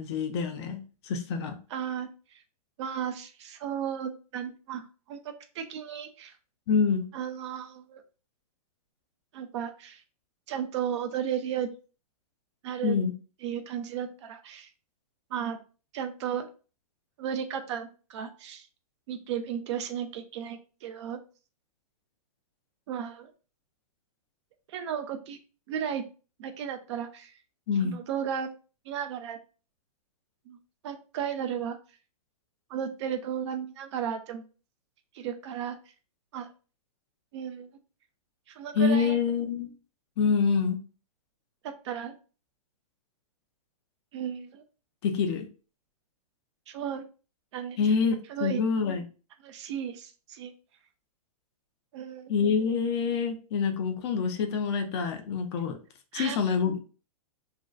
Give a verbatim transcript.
じだよね、そしたら。ああ、まあ、そうだまあ、本格的に、うん。あの、なんか、ちゃんと踊れるようになるうん。っていう感じだったら、まあ、ちゃんと踊り方とか見て勉強しなきゃいけないけど、まあ、手の動きぐらいだけだったら、そのうん。動画見ながら、バックアイドルが踊ってる動画見ながらでもできるから、まあ、うん、そのへぐらいえ。うんうん。だったら、うん、できる。そうなんでへす。え、すごすごい。楽しいし、うん。えええ、なんかもう今度教えてもらいたい。なんかもう小さな動き